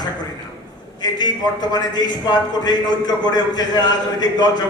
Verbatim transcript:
আশা করি না। এটি বর্তমানে যে ইস্পাত কঠিন ঐক্য গড়ে উঠেছে রাজনৈতিক দল